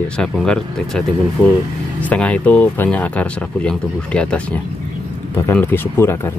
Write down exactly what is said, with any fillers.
Saya bongkar Jatimun full setengah itu banyak akar serabut yang tumbuh di atasnya, bahkan lebih subur akarnya.